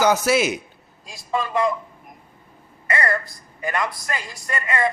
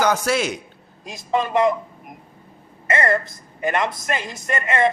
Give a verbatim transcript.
I said. He's talking about Arabs, and I'm saying, he said Arabs.